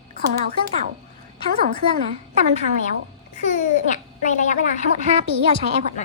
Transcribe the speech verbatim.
ของเราเครื่องเก่าทั้งสองเครื่องนะแต่มันพังแล้วคือเนี่ยในระยะเวลาทั้งหมดห้าปีที่เราใช้ AirPods มา